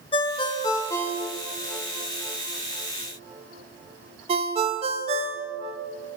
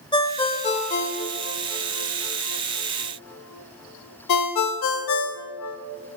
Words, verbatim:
(no speech)